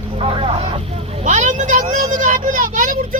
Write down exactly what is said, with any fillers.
വാലൊന്നും കങ്ങൊന്നും കാട്ടില്ല. വാല പിടിച്ചോ.